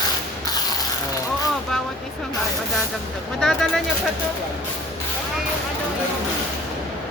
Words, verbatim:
Oo. Oo, bawat isa nga, madadagdag. Madadala niya pa to. Kasi yung ano,